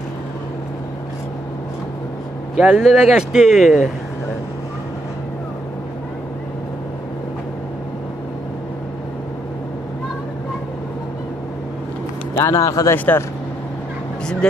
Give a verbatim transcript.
Geldi ve geçti. Yani arkadaşlar bizim de